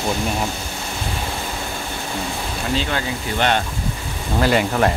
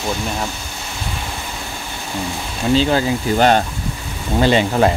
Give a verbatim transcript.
ฝนนะครับวันนี้ก็ยังถือว่ายังไม่แรงเท่าไหร่